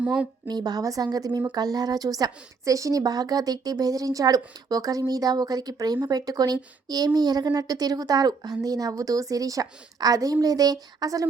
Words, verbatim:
అమ్మో, మీ బావ సంగతి మేము కళ్ళారా చూసాం. శశిని బాగా తిట్టి బెదిరించాడు. ఒకరి మీద ఒకరికి ప్రేమ పెట్టుకొని ఏమీ ఎరగనట్టు తిరుగుతారు అంది నవ్వుతూ శిరీష. అదేం లేదే, అసలు